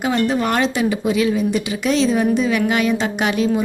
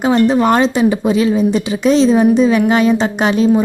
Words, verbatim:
வந்து வாழைத்தண்டு பொரியல் வெந்துட்டுருக்கு. இது வந்து வெங்காயம், தக்காளி, முரு